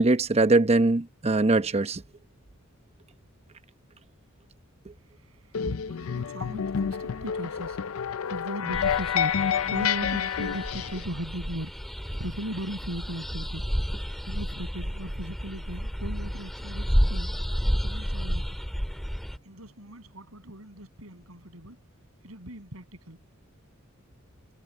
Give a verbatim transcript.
stimulates rather than uh, nurtures. And farmers can stick to choices if they are beneficial or if they are expected to hurt more, especially during physical activity. Unexpected or physically cold cold water accelerates speed and prevents allergy. In those moments, hot water wouldn't just be uncomfortable, it would be impractical.